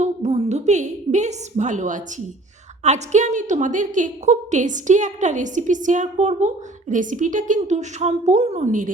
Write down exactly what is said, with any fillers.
বন্ধু পেয়ে বেশ ভালো আছি। আজকে আমি তোমাদেরকে খুব টেস্টি একটা রেসিপি শেয়ার করব। রেসিপিটা কিন্তু সম্পূর্ণ নিরামিষ।